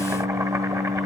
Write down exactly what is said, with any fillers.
(no speech)